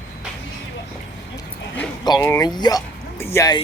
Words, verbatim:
กล่องเยอะใหญ่